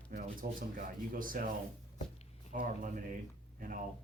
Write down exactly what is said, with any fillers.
You know, we told some guy, you go sell our lemonade and I'll